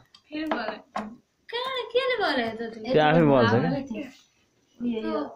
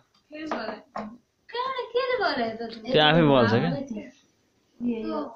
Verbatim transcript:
फेरि बोले कहाँ के बोले त त्यो आफै बोल्छ के